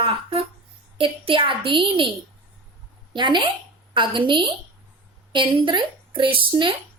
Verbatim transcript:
इत्यादीनि यानी अग्नि, इंद्र, कृष्ण,